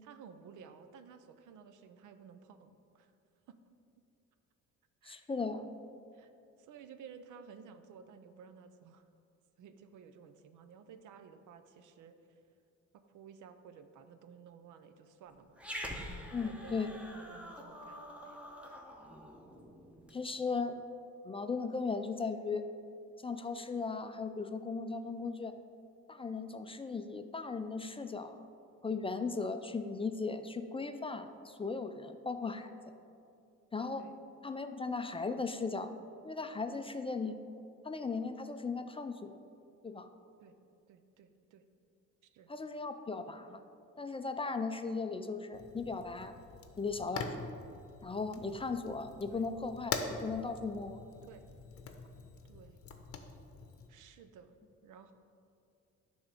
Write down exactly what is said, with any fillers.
他很无聊，但他所看到的事情他也不能碰，是的，所以就变成他很想做，但你又不让他做，所以就会有这种情况。你要在家里的话，其实他哭一下或者把那东西弄乱了也就算了嘛，嗯，对。其实矛盾的根源就在于，像超市啊，还有比如说公共交通工具，大人总是以大人的视角和原则去理解、去规范所有人，包括孩子。然后他没有站在孩子的视角，因为在孩子的世界里，他那个年龄他就是应该探索，对吧？对对对对，是，他就是要表达。但是在大人的世界里，就是你表达你的小老师，然后你探索，你不能破坏，不能到处摸。对对，是的。然后